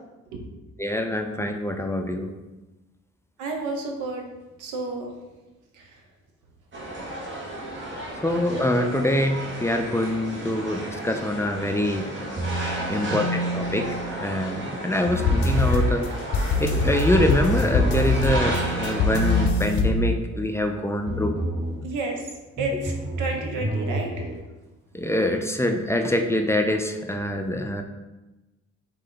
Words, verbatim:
Yeah, I'm fine. What about you? I'm also good. So, So, uh, today we are going to discuss on a very important topic, and and I was thinking about uh, it. Uh, you remember uh, there is a uh, one pandemic we have gone through. yes, it's twenty twenty, right? Uh, it's uh, exactly that is uh,